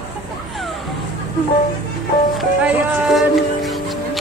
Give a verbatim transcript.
Ayun.